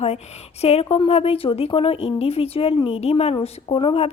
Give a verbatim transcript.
হয়। সেরকমভাবেই যদি কোনো ইন্ডিভিজুয়াল নিডি মানুষ কোনোভাবে